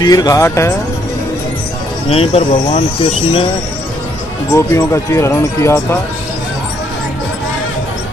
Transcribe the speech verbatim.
चीर घाट है। यहीं पर भगवान कृष्ण ने गोपियों का चीर हरण किया था।